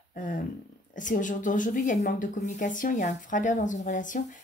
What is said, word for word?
euh, c'est aujourd'hui, il y a le manque de communication, il y a une froideur dans une relation.